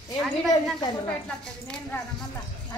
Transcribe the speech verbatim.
ఏ video తీస్తాను photo ఎట్లా వస్తది నేను రానా మళ్ళా